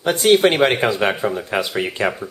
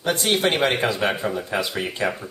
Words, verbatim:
Let's see if anybody comes back from the past for you, Capricorn.